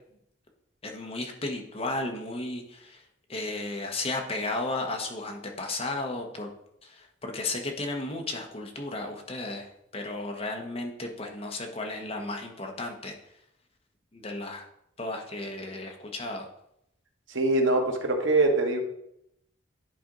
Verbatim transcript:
eh, muy espiritual, muy eh, así apegado a, a sus antepasados, por, porque sé que tienen muchas culturas ustedes, pero realmente pues no sé cuál es la más importante de las todas que he escuchado. Sí, no, pues creo que te digo.